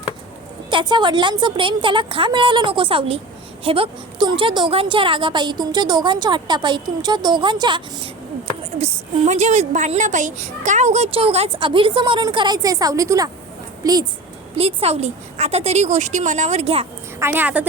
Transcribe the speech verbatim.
त्याच्या वडिलांचं प्रेम त्याला का मिळायला नको सावली? हे बघ, तुमच्या दोघांच्या रागापायी, तुमच्या दोघांच्या हट्टापायी, तुमच्या दोघांच्या म्हणजे भांडणापायी का उगाचच्या उगाच अभिरचं मरण करायचं आहे सावली तुला? प्लीज प्लीज सावली, आता तरी गोष्टी मनावर घ्या आणि आता